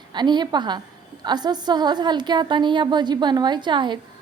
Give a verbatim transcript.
आणि हे पहा, असं सहज हलक्या हाताने या भजी बनवायच्या आहेत.